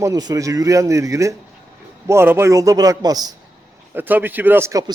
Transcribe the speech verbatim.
sürece yürüyenle ilgili bu araba yolda bırakmaz. E, tabii ki biraz kapı